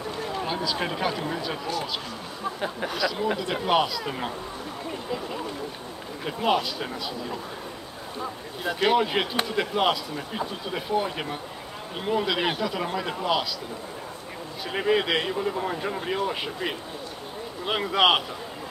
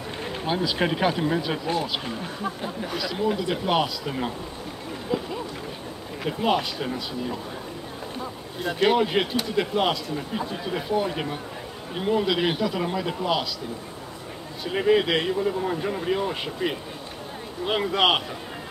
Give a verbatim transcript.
Ma hanno scaricato in mezzo al bosco. Questo mondo di plastano. Di plastano, signore. Perché oggi è tutto di plastano, qui tutto di foglie, ma il mondo è diventato oramai di plastano. Se le vede, io volevo mangiare una brioche qui, non l'hanno data.